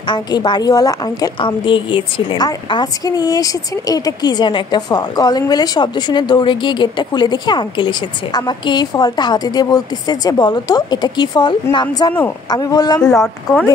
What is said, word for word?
এই বাড়িওয়ালা আঙ্কেল আম দিয়ে গিয়েছিলেন। আর আজকে নিয়ে এসেছেন এটা কি যেন একটা ফল। কলিং বেলের শব্দ শুনে দৌড়ে গিয়ে গেটটা খুলে দেখে আঙ্কেল এসেছে। আমাকে এই ফলটা হাতে দিয়ে বলতেছে যে বলো তো এটা কি ফল, নাম জানো? আমি বললাম লটকন।